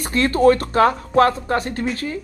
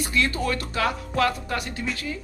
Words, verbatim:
inscrito, oito K, quatro K, cento e vinte